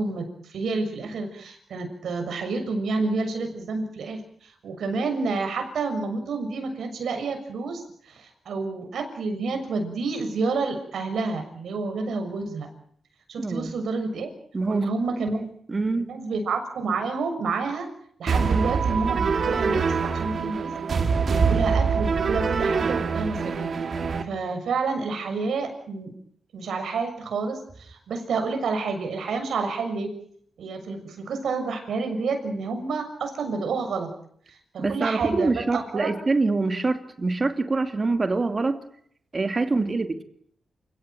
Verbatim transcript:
هي اللي في الآخر كانت ضحيتهم يعني، وهي اللي شالت الذنب في الآخر. وكمان حتى مامتهم دي ما كانتش لاقية فلوس أو أكل إن هي توديه زيارة لأهلها اللي هو ولادها وجوزها. شُفتِ آه. وصلوا لدرجة إيه؟ ما وإن هو هم كمان إمم. الناس بيتعاطفوا معاهم معاها لحد دلوقتي إن هم بيجيبوا لها لبس عشان تلبس، ويجيبوا لها أكل ويجيبوا لها كل حاجة ويدوها مساجد. ففعلًا الحياة م مش على حال خالص. بس هاقول لِك على حاجة، الحياة مش على حال ليه؟ هي في ال في القصة اللي أنا باحكيها لِك ديّة إن هم أصلًا بدأوها غلط، فكل بس على فكرة حاجة مش شرط، لأ متأخرة. استني، هو مش شرط، مش شرط يكون عشان هم بدأوها غلط آآ حياتهم اتقلبت.